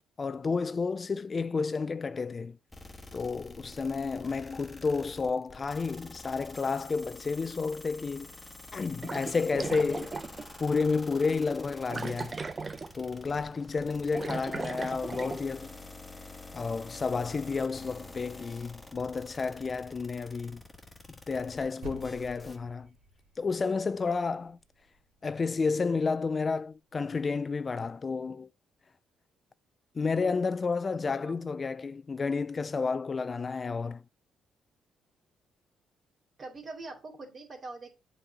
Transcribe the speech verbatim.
और दो स्कोर सिर्फ एक क्वेश्चन के कटे थे। तो उस समय मैं खुद तो शौक था ही, सारे क्लास के बच्चे भी शौक थे कि ऐसे कैसे पूरे में पूरे ही लगभग ला दिया। तो क्लास टीचर ने मुझे खड़ा कराया और बहुत ही और शाबाशी दिया उस वक्त पे कि बहुत अच्छा किया है तुमने, अभी इतने अच्छा स्कोर बढ़ गया है तुम्हारा। तो उस समय से थोड़ा अप्रिसिएशन मिला तो मेरा कॉन्फिडेंट भी बढ़ा। तो मेरे अंदर थोड़ा सा जागृत हो गया कि गणित का सवाल को लगाना है। और कभी कभी आपको खुद नहीं पता होता